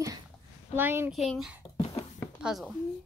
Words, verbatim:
Lion King puzzle.